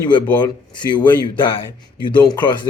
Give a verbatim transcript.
you were born till when you die, you don't cross